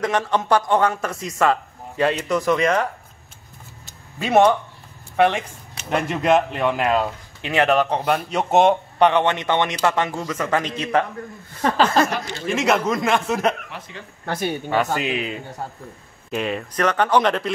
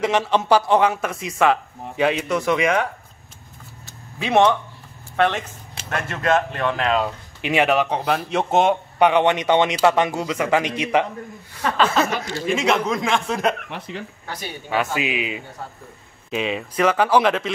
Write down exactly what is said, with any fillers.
dengan empat orang tersisa, yaitu Surya, Bimo, Felix, dan juga Lionel. Ini adalah korban Yoko, para wanita-wanita tangguh beserta Nikita. Ini gak guna sudah. Masih kan? Masih, tinggal Masih. satu. Tinggal satu. Oke, silakan. Oh, nggak ada pilihan.